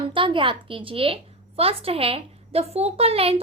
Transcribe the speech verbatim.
क्षमता ज्ञात कीजिए। फर्स्ट है द फोकल लेंथ